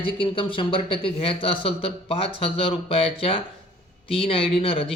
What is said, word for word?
magic income शंभर टक्के घ्यायचा असेल तर पाच हजार रुपयाच्या तीन आय डीनं रजिस्टर